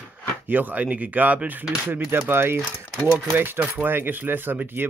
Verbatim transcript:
Hier auch einige Gabelschlüssel mit dabei, Burgwächter, Vorhängeschlösser mit jeweils